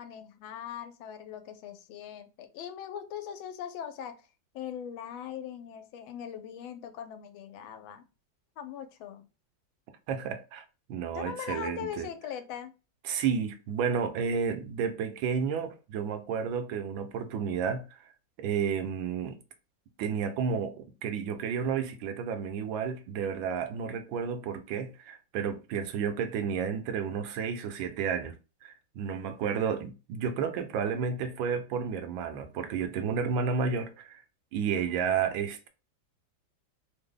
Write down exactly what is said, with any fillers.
manejar, saber lo que se siente. Y me gustó esa sensación, o sea, el aire en ese, en el viento cuando me llegaba. A mucho. ¿Tú No, no manejaste excelente. bicicleta? Sí, bueno, eh, de pequeño yo me acuerdo que en una oportunidad em, tenía como, querí- yo quería una bicicleta también igual, de verdad no recuerdo por qué, pero pienso yo que tenía entre unos seis o siete años. No me acuerdo, yo creo que probablemente fue por mi hermano, porque yo tengo una hermana mayor y ella,